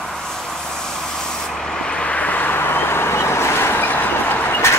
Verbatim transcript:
(no speech)